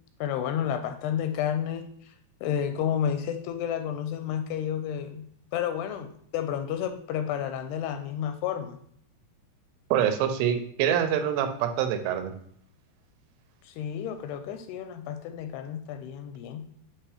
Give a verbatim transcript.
Pero bueno, la pasta de carne, eh, como me dices tú que la conoces más que yo, que... Pero bueno, de pronto se prepararán de la misma forma. Por eso, si quieres hacer unas pastas de carne, Sí, yo creo que sí, unas pastas de carne estarían bien.